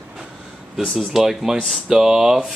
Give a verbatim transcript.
This is like my stuff.